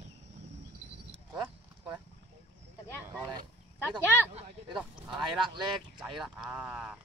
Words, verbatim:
Hả? Con này. Tập chưa? Đi thôi. Hay là lên chạy là à.